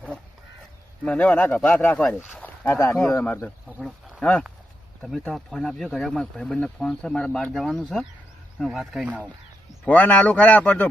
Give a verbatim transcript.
મને ના ગભાત રાખવા દે આ તારી હવે મારે તો હા તમે તો ફોન આપજો ઘરે મારા ભાઈબંધને ફોન છે મારે બહાર જવાનું છે વાત કરીને આવો ફોન આલું ખરા પણ તો